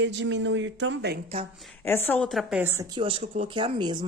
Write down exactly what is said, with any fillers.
diminuir também, tá? Essa outra peça aqui, eu acho que eu coloquei a mesma.